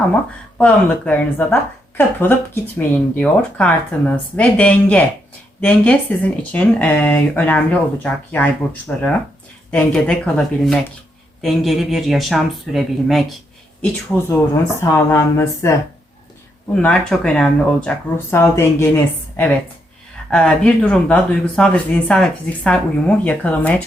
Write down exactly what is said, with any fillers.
Ama bağımlılıklarınıza da kapılıp gitmeyin diyor kartınız. Ve denge. Denge sizin için e, önemli olacak yay burçları. Dengede kalabilmek, dengeli bir yaşam sürebilmek, iç huzurun sağlanması. Bunlar çok önemli olacak. Ruhsal dengeniz. Evet. E, bir durumda duygusal ve zihinsel ve fiziksel uyumu yakalamaya